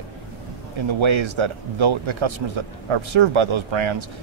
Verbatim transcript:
in the ways that the customers that are served by those brands